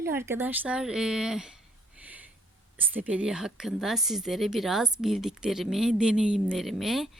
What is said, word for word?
Arkadaşlar e, Stepeliye hakkında sizlere biraz bildiklerimi, deneyimlerimi